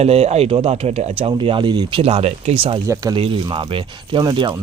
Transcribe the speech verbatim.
လေအဲ့ဒေါသထွက်တဲ့အကြောင်းတရားလေးတွေဖြစ်လာတဲ့ကိစ္စရက်ကလေးတွေမှာပဲတယောက်နဲ့တယောက်